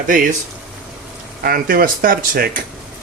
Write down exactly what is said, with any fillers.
mateix, en el teu Star Trek